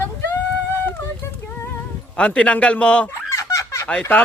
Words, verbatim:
Ang tinanggal mo ay tama.